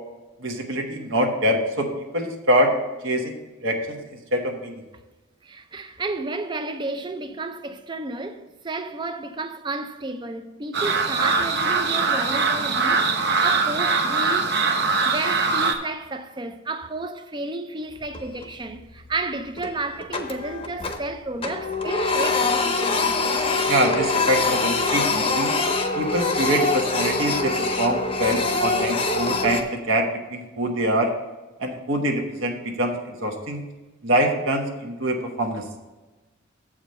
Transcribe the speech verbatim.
visibility, not depth. So people start chasing reactions instead of meaning. And when validation becomes external, self worth becomes unstable. People start measuring their value by a post doing well feels like success, a post failing feels like rejection. And digital marketing doesn't just sell products, it sells identity. Yeah, this affects identity deeply. People create personalities they perform well online. Over time, the gap between who they are and who they represent becomes exhausting. Life turns into a performance.